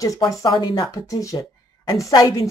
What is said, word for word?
just by signing that petition and saving